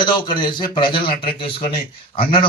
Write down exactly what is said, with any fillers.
ఏదో ఒకటి చేసి ప్రజలను అట్రాక్ట్ చేసుకొని అన్నను